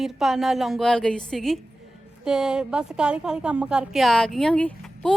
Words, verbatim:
ਵੀਰਪਾਲ ਨਾਲ ਲੌਂਗੋਵਾਲ ਗਈ ਸੀਗੀ ਤੇ ਬਸ ਕਾਲੀ ਕਾਲੀ ਕੰਮ ਕਰਕੇ ਆ ਗਈਆਂਗੀ।